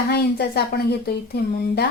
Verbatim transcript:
दहा इंचाचा आपण घेतो इथे मुंडा